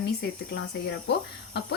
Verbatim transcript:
தண்ணி சேர்த்துக்கலாம் செய்யறப்போ. அப்போ